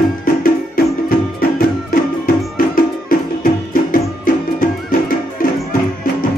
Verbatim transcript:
(no speech)